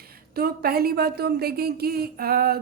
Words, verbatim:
तो पहली बात तो हम देखें कि